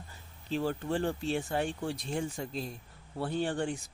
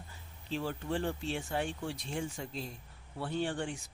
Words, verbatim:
कि वो twelve P S I को झेल सके। वहीं अगर इस